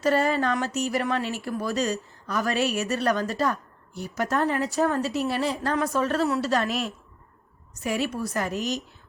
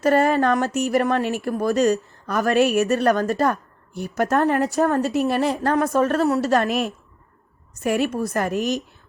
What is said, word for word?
ஒருத்தரை நாம் தீவிரமாக நினைக்கும் போது அவரே எதிரில் வந்துட்டா இப்போ தான் நினச்சா வந்துட்டீங்கன்னு நாம் சொல்கிறது உண்டு தானே. சரி பூசாரி,